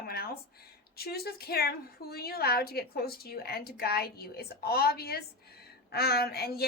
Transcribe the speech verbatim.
someone else. Choose with care who you allow to get close to you and to guide you. It's obvious, um, and yet